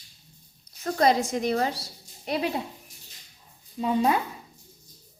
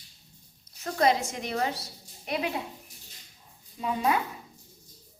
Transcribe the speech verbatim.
શું કરે છે દેવર્ષ? એ બેટા મમ્મા